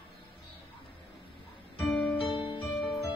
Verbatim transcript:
(no speech)